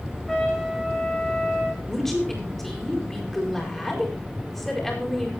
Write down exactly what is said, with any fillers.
Would you indeed be glad? Said Emily,